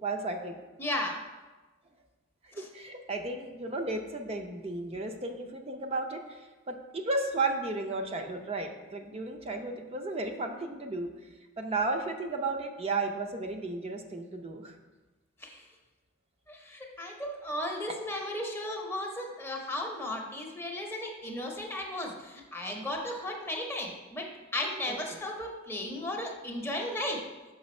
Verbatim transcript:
while cycling. Yeah. I think, you know, it's a da- dangerous thing if you think about it. But it was fun during our childhood, right? Like during childhood, it was a very fun thing to do. But now, if you think about it, yeah, it was a very dangerous thing to do. I think all this memory show was uh, how naughty, fearless, and innocent I was. I got hurt many times, but I never Okay. stopped playing or enjoying life.